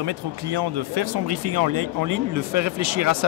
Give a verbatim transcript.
Permettre au client de faire son briefing en ligne, le faire réfléchir à ça.